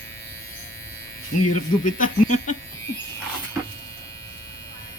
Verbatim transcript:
Ang hirap gupitan.